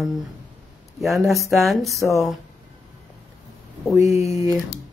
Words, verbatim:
Um, you understand? So we